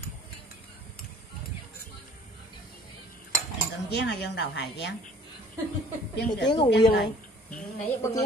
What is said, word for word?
Anh cầm chén hay dân đầu hài chén chén chén ngồi